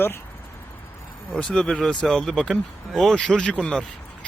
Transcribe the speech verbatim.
Orası da bir aldı bakın. O şorjik onlar.